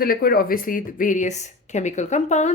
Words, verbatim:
the liquid, obviously the various chemical compounds.